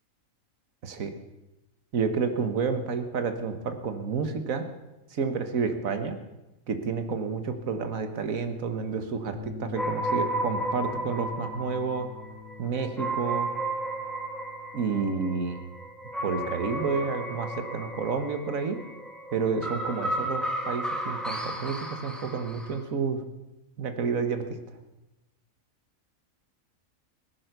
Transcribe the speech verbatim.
Sí, yo creo que un buen país para triunfar con música siempre ha sido España, que tiene como muchos programas de talento donde sus artistas reconocidos comparten con los más nuevos, México y por el Caribe, algo más cercano a Colombia por ahí, pero son como esos dos países que en cuanto a música se enfocan mucho en su, la calidad de artista.